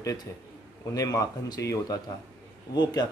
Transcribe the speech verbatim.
थे, उन्हें माखन चाहिए होता था, वो क्या